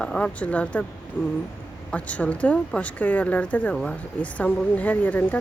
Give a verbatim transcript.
Avcılar'da açıldı. Başka yerlerde de var. İstanbul'un her yerinde